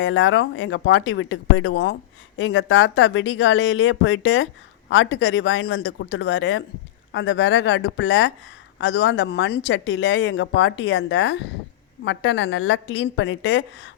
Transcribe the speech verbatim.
எல்லாரும் எங்கள் பாட்டி வீட்டுக்கு போயிடுவோம். எங்கள் தாத்தா விடிகாலையிலே போயிட்டு ஆட்டுக்கறி வாங்கின்னு வந்து கொடுத்துடுவார். அந்த விறகு அடுப்பில், அதுவும் அந்த மண் சட்டியில் எங்கள் பாட்டி அந்த மட்டனை நல்லா க்ளீன் பண்ணிவிட்டு